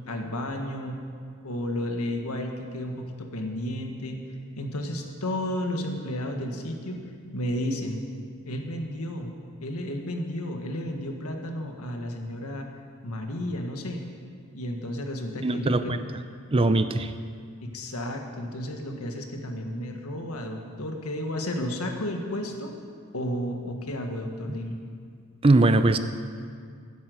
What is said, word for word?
al baño o lo le digo a él que quede un poquito pendiente. Entonces todos los empleados del sitio me dicen, él vendió, él, él vendió, él le vendió plátano a la señora María, no sé. Y entonces resulta Y no que te lo él, cuenta, lo omite. exacto, entonces lo que hace es que también me roba, doctor. ¿Qué debo hacer? ¿Lo saco del puesto o, o qué hago, doctor? Dime. Bueno, pues